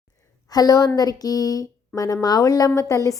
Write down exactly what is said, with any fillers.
hello అందరికీ, మన మా ఊళ్ళమ్మ తల్లి